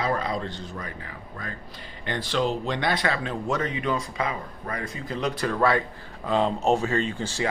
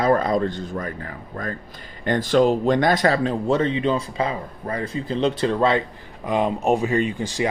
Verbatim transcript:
power outages right now, right? And so when that's happening, what are you doing for power, right? If you can look to the right um, over here, you can see